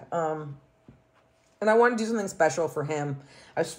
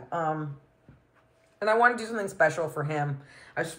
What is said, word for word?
Um, and I want to do something special for him. I was